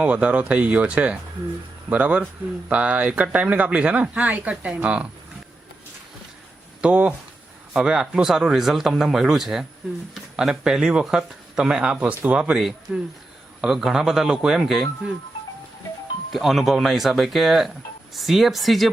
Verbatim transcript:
વધારો થઈ ગયો છે બરાબર. એક જ ટાઈમની કાપલી છે ને? હા, એક જ ટાઈમ. હા, તો હવે આટલું સારું રિઝલ્ટ તમને મળ્યું છે અને પહેલી વખત તમે આ વસ્તુ વાપરી. હવે ઘણા બધા લોકો એમ કે અનુભવના હિસાબે કે સીએફસી જે